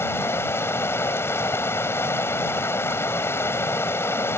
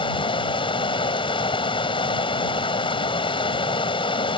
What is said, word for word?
(no speech)